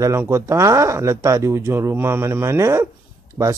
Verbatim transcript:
dalam kotak, letak di ujung rumah mana-mana.